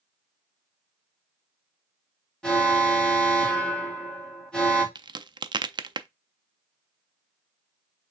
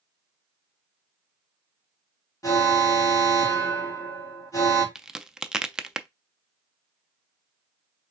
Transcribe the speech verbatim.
(no speech)